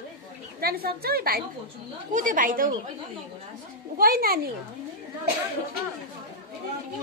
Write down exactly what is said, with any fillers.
जान सक्छ है भाइ को त्यो भाइ त हो गइ नानी हो